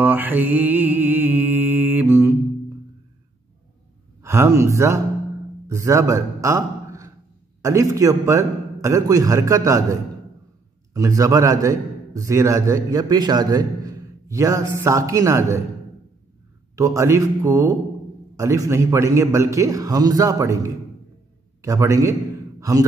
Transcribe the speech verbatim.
रहीम। हमज़ा ज़बर अ, अलिफ के ऊपर अगर कोई हरकत आ जाए, हमें ज़बर आ जाए, ज़ेर आ जाए या पेश आ जाए या साकिन आ जाए, तो अलिफ को अलिफ नहीं पढ़ेंगे बल्कि हमज़ा पढ़ेंगे। क्या पढ़ेंगे? हमज़ा।